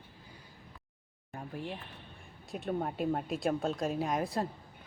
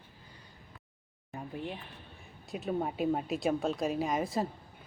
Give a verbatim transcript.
હા ભૈયા જેટલું માટી માટી ચંપલ કરીને આવ્યો છે ને